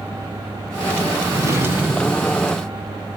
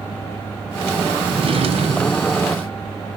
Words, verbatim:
(no speech)